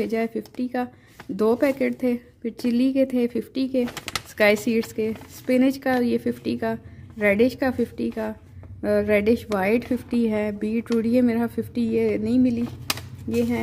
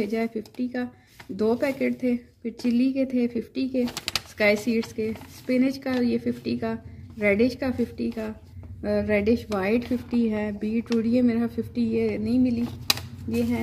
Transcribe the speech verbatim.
भेजा है फिफ्टी का, दो पैकेट थे। फिर चिली के थे फिफ्टी के, स्काई सीड्स के, स्पिनच का ये फिफ्टी का, रेडिश का फिफ्टी का, रेडिश वाइट फिफ्टी है, बीट रूट ये मेरा फिफ्टी ये नहीं मिली, ये है